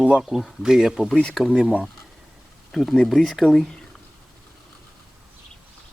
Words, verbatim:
Лаку, де я побризкав, нема. Тут не бризкали.